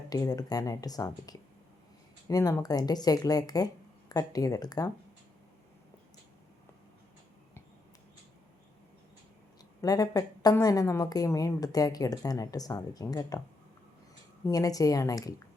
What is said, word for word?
Cut ചെയ്തെടുക്കാനായിട്ട് സാധിക്കും. ഇനി നമുക്കതിൻ്റെ ചെകിളയൊക്കെ കട്ട് ചെയ്തെടുക്കാം. വളരെ പെട്ടെന്ന് തന്നെ നമുക്ക് ഈ മീൻ വൃത്തിയാക്കി എടുക്കാനായിട്ട് സാധിക്കും കേട്ടോ, ഇങ്ങനെ ചെയ്യുകയാണെങ്കിൽ.